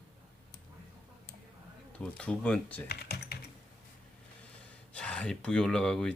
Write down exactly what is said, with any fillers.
또 두 번째. 자, 이쁘게 올라가고 있